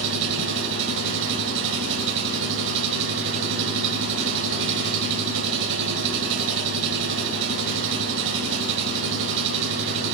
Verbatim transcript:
(no speech)